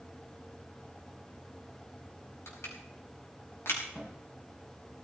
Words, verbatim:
(no speech)